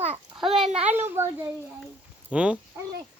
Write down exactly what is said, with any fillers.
હવે નાનું બહુ દરિયા હમ